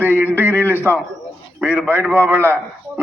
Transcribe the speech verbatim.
ఇంటికి నీళ్ళు ఇస్తాం, మీరు బయట పోబడలా.